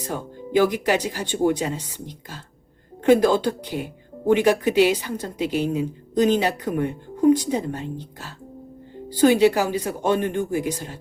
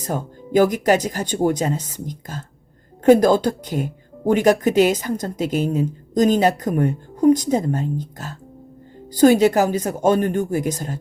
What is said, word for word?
여기까지 가지고 오지 않았습니까? 그런데 어떻게 우리가 그대의 상전댁에 있는 은이나 금을 훔친다는 말입니까? 소인들 가운데서 어느 누구에게서라도